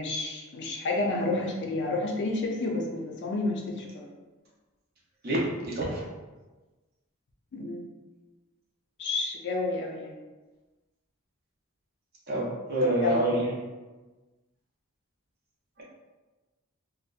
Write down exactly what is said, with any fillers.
مش مش حاجة أنا هاروح أشتريها، هاروح أشتري شيبسي وبسكوت، بس عمري ما هاشتري شوكولاتة. ليه؟ دي تحفة. إمم، مش جوي أوي يعني. طب طب آه، يالّا. هقول لك.